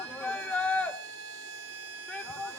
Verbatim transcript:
(no speech)